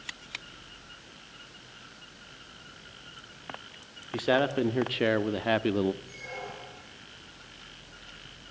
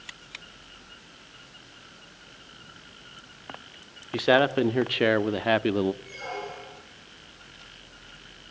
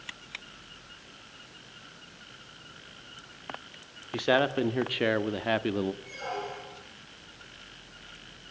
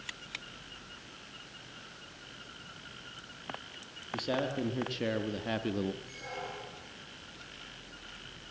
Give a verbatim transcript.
She sat up in her chair with a happy little